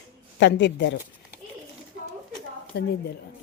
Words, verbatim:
ತಂದಿದ್ದರು ತಂದಿದ್ದರು